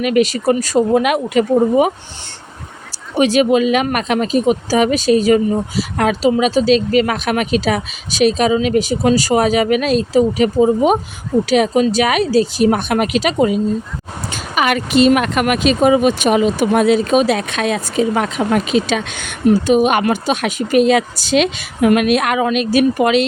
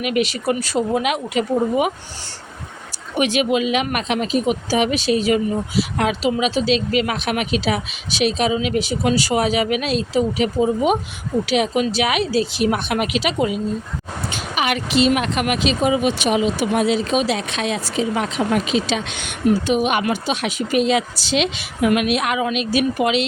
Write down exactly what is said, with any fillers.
মানে বেশিক্ষণ শোবো না, উঠে পড়বো। ওই যে বললাম মাখামাখি করতে হবে সেই জন্য, আর তোমরা তো দেখবে মাখামাখিটা, সেই কারণে বেশিক্ষণ শোয়া যাবে না। এই তো উঠে পড়বো, উঠে এখন যাই দেখি মাখামাখিটা করে নিই। আর কি মাখামাখি করব চলো তোমাদেরকেও দেখাই আজকের মাখামাখিটা। তো আমার তো হাসি পেয়ে যাচ্ছে, মানে আর অনেক দিন পরেই